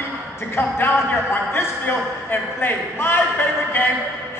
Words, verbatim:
to come down here on this field and play my favorite game,